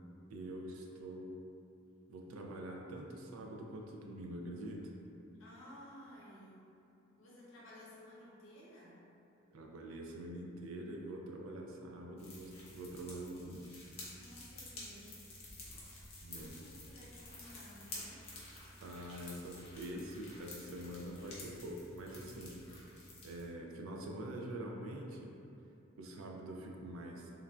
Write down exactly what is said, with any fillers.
E eu estou. Vou trabalhar tanto sábado quanto domingo, acredita? Ai, você trabalha a semana inteira? Trabalhei a semana inteira e vou trabalhar sábado, vou vou trabalhar no domingo. Nossa, gente. É. Estresse demais, né? Ah, esse, essa semana vai ser pouco, mas assim, é, final de semana geralmente, o sábado eu fico mais